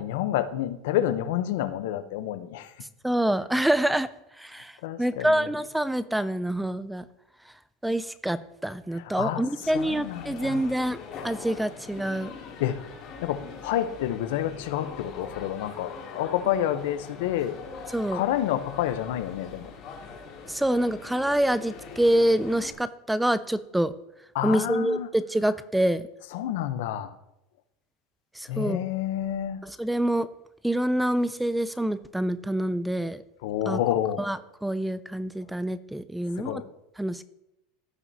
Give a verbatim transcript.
日本が、ね、食べるの日本人なもんね、だって主に。そう。向こうのサムタムの方が美味しかったのと、お店によって全然味が違う。え、やっぱ入ってる具材が違うってこと？それはなんか青パパイヤベースで、そう辛いのはパパイヤじゃないよね、でも。そう、なんか辛い味付けの仕方がちょっとお店によって違くて、そうなんだ。そう、へえ。それもいろんなお店でサムタム頼んで、あ、ここおお、はこういう感じだねっていうすのごい。も楽し